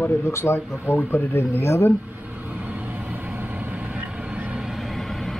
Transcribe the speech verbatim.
What it looks like before we put it in the oven.